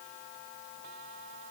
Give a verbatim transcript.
(no speech)